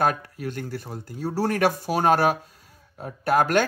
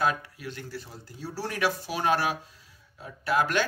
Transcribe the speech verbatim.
start using this whole thing. You do need a phone or a, a tablet